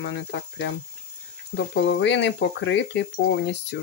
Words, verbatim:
У мене так прям до половини покритий повністю.